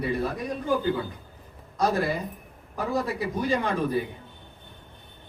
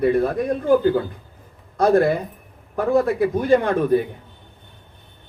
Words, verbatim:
ಹೇಳಿದಾಗ ಎಲ್ಲರೂ ಒಪ್ಪಿಕೊಂಡ್ರು. ಆದರೆ ಪರ್ವತಕ್ಕೆ ಪೂಜೆ ಮಾಡುವುದು ಹೇಗೆ?